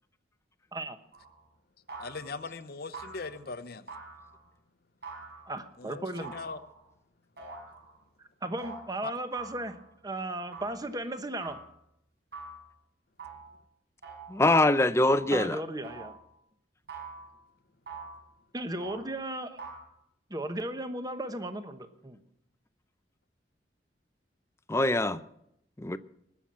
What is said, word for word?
ആ അല്ല, ഞാൻ പറഞ്ഞ ഈ മോസ്റ്റിന്റെ കാര്യം പറഞ്ഞാണ്. ആ കുഴപ്പമില്ലല്ലോ. അപ്പം പാസ്റ്ററെ പാസ്റ്റർ ടെന്നസിയിലാണോ? ആ അല്ല, ജോർജിയ അല്ല. ജോർജിയ ജോർജിയ ജോർജിയയിൽ ഞാൻ മൂന്നാം പ്രാവശ്യം വന്നിട്ടുണ്ട്. ഓ യാ